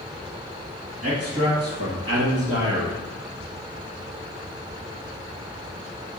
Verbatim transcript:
Extracts from Adam's Diary.